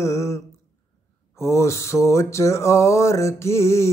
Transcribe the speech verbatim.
हो सोच और की